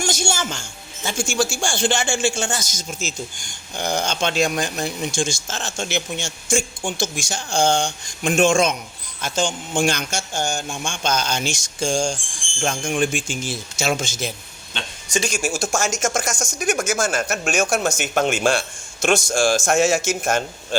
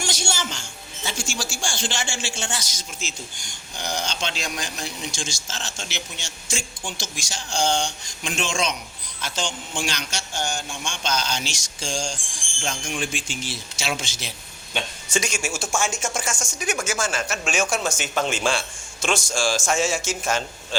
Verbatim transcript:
masih lama. Tapi tiba-tiba sudah ada deklarasi seperti itu. Uh, apa dia mencuri star atau dia punya trik untuk bisa uh, mendorong atau mengangkat uh, nama Pak Anies ke gelanggang lebih tinggi calon presiden. Nah, sedikit nih untuk Pak Andika Perkasa sendiri bagaimana? Kan beliau kan masih Panglima. Terus uh, saya yakinkan